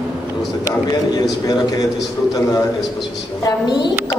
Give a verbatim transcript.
Usted también, y espero que disfruten la exposición. Para mí,